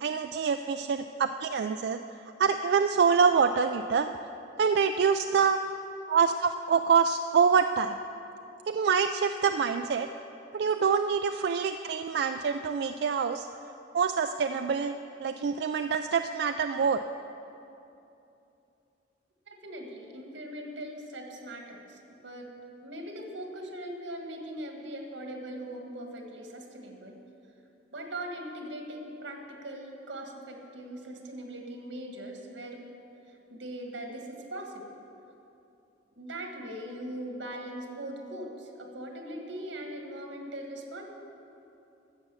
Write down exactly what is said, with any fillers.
energy efficient appliances or even solar water heater can reduce the cost of cost over time. It might shift the mindset, but you don't need a fully green mansion to make a house more sustainable. Like incremental steps matter more. Definitely, incremental steps matters, but maybe the focus shouldn't be on making every affordable home perfectly sustainable, but on integrating practical, cost-effective sustainability measures where they that this is possible. That way, you balance both goals, affordability and environmental responsibility.